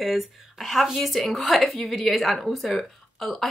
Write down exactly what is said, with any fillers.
because I have used it in quite a few videos, and also I